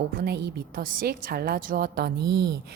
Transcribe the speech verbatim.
오분의 이 미터씩 잘라주었더니